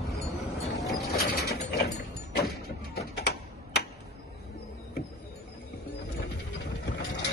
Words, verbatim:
(no speech)